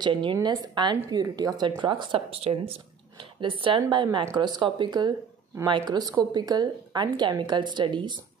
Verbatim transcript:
genuineness and purity of the drug substance. It is done by macroscopical, microscopical and chemical studies.